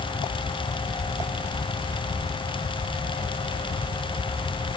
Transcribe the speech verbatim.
(no speech)